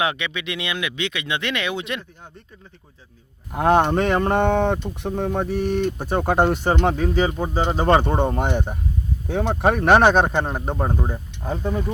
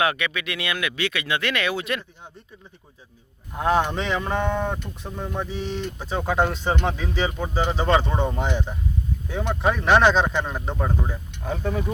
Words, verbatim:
કેપીટીની એમને બીક જ નથી ને, એવું છે ને? હા, બીક જ નથી કોઈ જાતની. હા, અમે હમણાં ટૂંક સમયમાંથી ભચાઉ કાંઠા વિસ્તારમાં દીનદયાળ પોર્ટ દ્વારા દબાણ તોડવામાં આવ્યા હતા. તો એમાં ખાલી નાના કારખાનાના દબાણ તોડ્યા. હાલ તમે